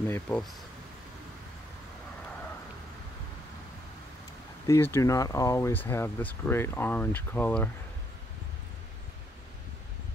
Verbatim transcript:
maples. These do not always have this great orange color.